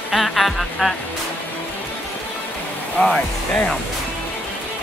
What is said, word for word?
Ah, ah, ah, ah. All right, damn.